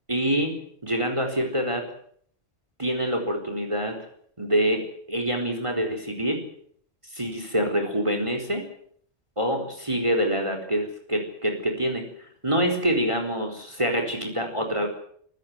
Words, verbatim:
y llegando a cierta edad tiene la oportunidad de ella misma de decidir si se rejuvenece o sigue de la edad que, que, que, que tiene. No es que, digamos, se haga chiquita otra,